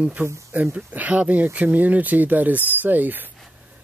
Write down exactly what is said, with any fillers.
and having a community that is safe